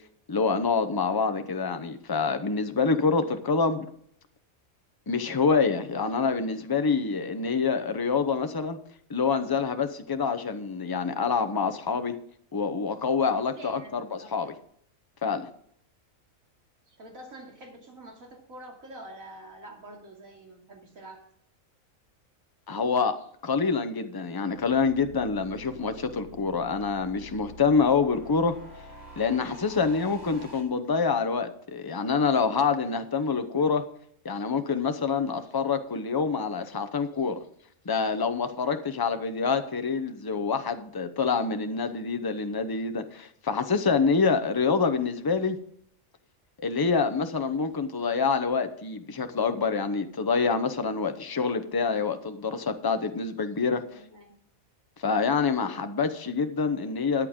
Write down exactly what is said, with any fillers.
اللي هو نقعد مع بعض كده يعني. فبالنسبة لي كرة القدم مش هواية، يعني أنا بالنسبة لي إن هي رياضة مثلا اللي هو أنزلها بس كده عشان يعني ألعب مع أصحابي و- وأقوي علاقتي أكتر بأصحابي. فعلا. طب انت اصلا بتحب تشوف ماتشات الكوره وكده، ولا لا برضو زي ما بتحبش تلعب؟ هو قليلا جدا، يعني قليلا جدا لما اشوف ماتشات الكوره. انا مش مهتم قوي بالكوره لان حاسسها ان هي ممكن تكون بتضيع الوقت. يعني انا لو هقعد ان اهتم بالكوره يعني ممكن مثلا اتفرج كل يوم على ساعتين كوره. ده لو ما اتفرجتش على فيديوهات ريلز وواحد طلع من النادي دي ده للنادي دي ده. فحاسسها ان هي رياضه بالنسبه لي اللي هي مثلا ممكن تضيع لي وقتي بشكل اكبر، يعني تضيع مثلا وقت الشغل بتاعي، وقت الدراسة بتاعتي بنسبة كبيرة. فيعني ما حبتش جدا ان هي